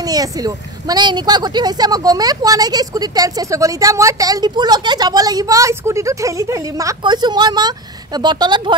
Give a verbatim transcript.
নি আছিলো মানে এনেকুৱা গতি হৈছে মই গমেই পোৱা নাই কি স্কুটি তেল শেষ হৈ গ'ল এতিয়া মই তেল ডিপুলৈকে যাব লাগিব স্কুটিটো ঠেলি ঠেলি মাক কৈছো মই মই বটলত